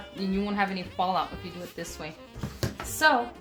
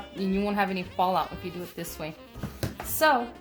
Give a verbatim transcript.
and you won't have any fallout if you do it this way. So